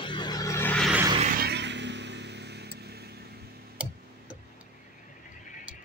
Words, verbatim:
(no speech)